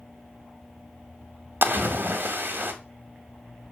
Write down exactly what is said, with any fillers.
(no speech)